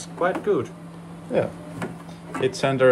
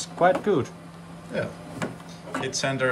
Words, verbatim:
quite good. Yeah. It's under